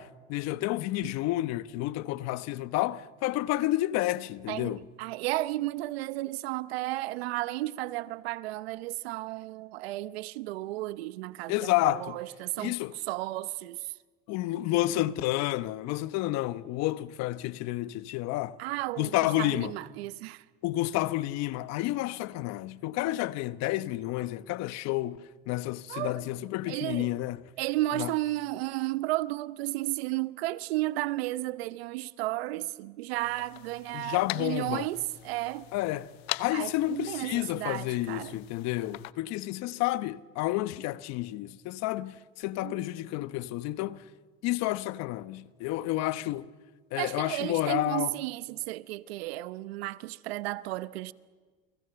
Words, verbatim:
veja, até o Vini Júnior, que luta contra o racismo e tal, foi propaganda de bet, entendeu? É, e aí, muitas vezes, eles são até, não, além de fazer a propaganda, eles são é, investidores na casa Exato. de aposta, são Isso, sócios. o Luan Santana, Luan Santana não, o outro que faz tia tia tia tia lá, Ah, o Gustavo Gustavo Lima. Lima, isso. O Gustavo Lima, aí eu acho sacanagem, porque o cara já ganha dez milhões em cada show nessas cidadezinhas super Ele, pequenininha, né? ele mostra Na- um, um produto, assim, se no cantinho da mesa dele, um stories, já ganha Já bomba. milhões, é. É. Aí Aí você não não tem precisa fazer necessidade, isso, cara. entendeu? Porque assim, você sabe aonde que atinge isso. Você sabe que você tá prejudicando pessoas. Então, isso eu acho sacanagem. Eu, eu acho, Eu é, acho eu que acho eles têm imoral. consciência de ser, que, que é um marketing predatório que eles